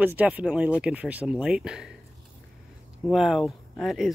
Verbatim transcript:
Was definitely looking for some light. Wow, that is